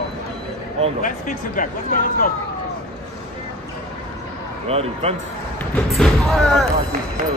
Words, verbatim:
Let's fix it back. Let's go, let's go. Ready, fence.